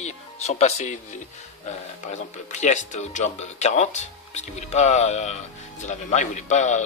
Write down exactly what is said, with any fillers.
sont passés, euh, par exemple, Priest au job quarante, parce qu'ils voulaient pas, euh, ils en avaient marre, ils voulaient pas